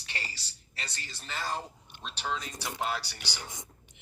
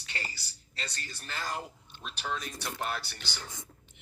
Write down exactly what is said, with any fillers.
case, as he is now returning to boxing soon.